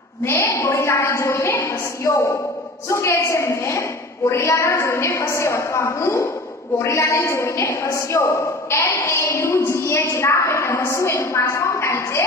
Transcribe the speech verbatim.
મેં ગોરીલાને જોઈને હસ્યો. શું કહે છે? મેં ગોરીલાને જોઈને હસ્યો અથવા હું ગોરીલાને જોઈને હસ્યો. L A U G H laugh એટલે હસવું એનું પાસ્ટ ફોર્મ થાય છે